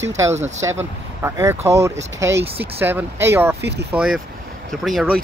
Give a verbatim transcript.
two thousand seven. Our air code is K six seven A R five five. So bring your right